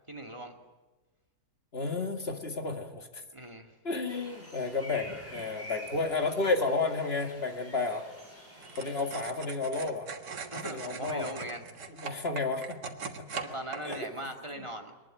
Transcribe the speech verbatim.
ที่หนึ่งร่วงเออจบที่เสมออืมเออก็แบ่งเออแบ่งถ้วยอ่ะแล้วถ้วยของรางวัลทำไงแบ่งกันไปเหรอคนนึงเอาฝาคนนึงเอาโล่อะคนนึงเอาหม้อไม่รู้เหมือนกันทำไงวะตอนนั้นเหนื่อยมากก็เลยนอน